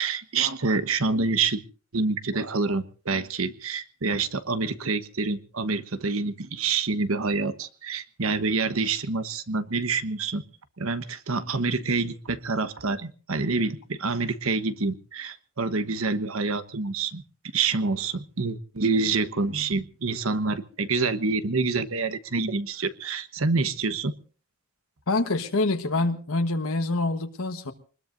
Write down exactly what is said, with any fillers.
İşte şu anda yaşadığım ülkede kalırım belki veya işte Amerika'ya giderim. Amerika'da yeni bir iş, yeni bir hayat. Yani ve yer değiştirme açısından ne düşünüyorsun? Ya ben bir tık daha Amerika'ya gitme taraftarıyım. Hani ne bileyim bir Amerika'ya gideyim. Orada güzel bir hayatım olsun, bir işim olsun, İngilizce konuşayım, insanlar e, güzel bir yerine, güzel bir eyaletine gideyim istiyorum. Sen ne istiyorsun? Kanka şöyle ki ben önce mezun olduktan sonra